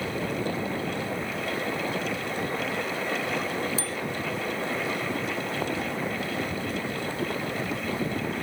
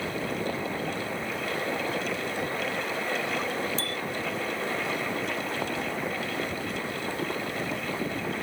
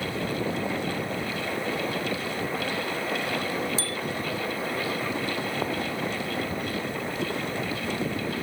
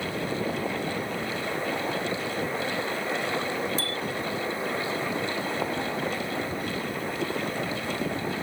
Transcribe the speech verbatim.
(no speech)